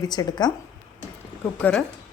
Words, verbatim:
വേവിച്ചെടുക്കാം. കുക്കർ